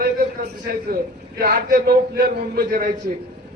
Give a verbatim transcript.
दिसायचं की आठ ते नऊ प्लेअर मुंबईचे राहायचे.